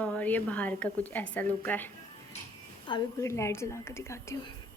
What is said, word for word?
और ये बाहर का कुछ ऐसा लुक है। अभी पूरी लाइट जला कर दिखाती हूँ।